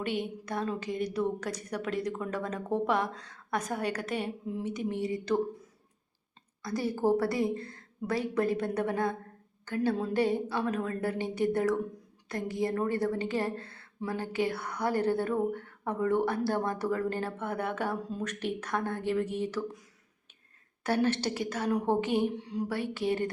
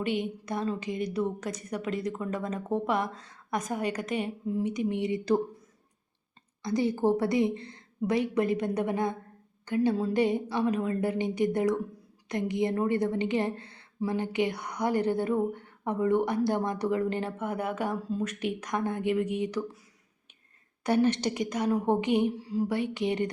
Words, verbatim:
ನೋಡಿ ತಾನು ಕೇಳಿದ್ದು ಖಚಿತಪಡಿಸಿಕೊಂಡವನ ಕೋಪ ಅಸಹಾಯಕತೆ ಮಿತಿ ಮೀರಿತ್ತು. ಅದೇ ಕೋಪದಿ ಬೈಕ್ ಬಳಿ ಬಂದವನ ಕಣ್ಣ ಮುಂದೆ ಅವನ ವಂಡರ್ ನಿಂತಿದ್ದಳು. ತಂಗಿಯ ನೋಡಿದವನಿಗೆ ಮನಕ್ಕೆ ಹಾಲೆರೆದರೂ ಅವಳು ಅಂದ ಮಾತುಗಳು ನೆನಪಾದಾಗ ಮುಷ್ಟಿ ತಾನಾಗೆ ಬಿಗಿಯಿತು. ತನ್ನಷ್ಟಕ್ಕೆ ತಾನು ಹೋಗಿ ಬೈಕ್ ಏರಿದ.